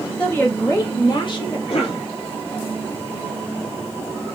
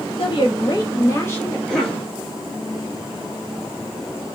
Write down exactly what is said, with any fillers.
There'll be a great gnashing of